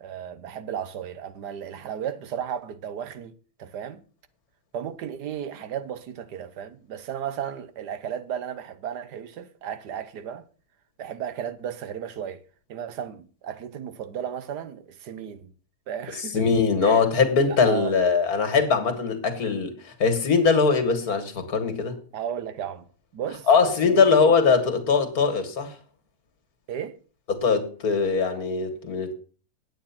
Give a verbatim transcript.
أه بحب العصاير، اما الحلويات بصراحه بتدوخني، انت فاهم. فممكن ايه حاجات بسيطه كده، فاهم. بس انا مثلا الاكلات بقى اللي انا بحبها انا كيوسف، اكل اكل بقى. بحب اكلات بس غريبه شويه، يعني مثلا اكلتي المفضله مثلا السمين، فاهم. السمين، اه تحب انت ال اه انا احب عامه الاكل ال... هي السمين ده اللي هو ايه؟ بس معلش فكرني كده. هقول لك يا عم، اه بص السمين ده اللي هو في ده ط- ط- طائر صح؟ ايه. ده طائر ط- يعني من